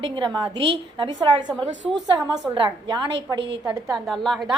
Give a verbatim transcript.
அப்படிங்கிற மாதிரி நபி ஸல்லல்லாஹு அலைஹி வஸல்லம் அவர்கள் சூசகமா சொல்றாங்க. யானை படியை தடுத்த அந்த அல்லாஹ் தான்